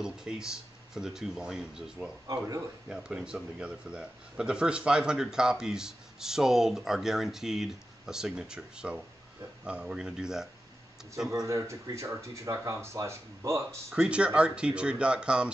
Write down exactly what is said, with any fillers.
little case for the two volumes as well. Oh, really? Yeah, putting something together for that. But the first five hundred copies sold are guaranteed a signature, so uh, we're going to do that. So go there to creature art teacher dot com slash books. creature art teacher dot com